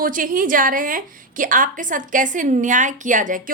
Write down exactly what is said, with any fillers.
सोचे ही जा रहे हैं कि आपके साथ कैसे न्याय किया जाए।